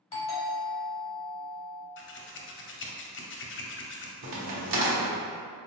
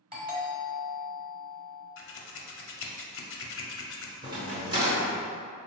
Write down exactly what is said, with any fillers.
(no speech)